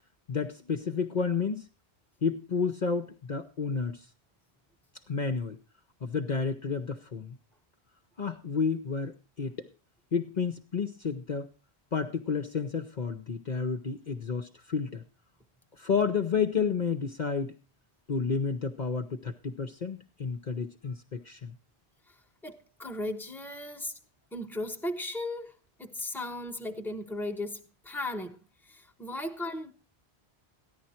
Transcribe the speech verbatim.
That specific one means he pulls out the owner's manual of the directory of the phone. Ah, we were it. It means please check the particular sensor for the priority exhaust filter. For the vehicle may decide to limit the power to thirty percent, encourage inspection. It encourages introspection. It sounds like it encourages panic. Why can't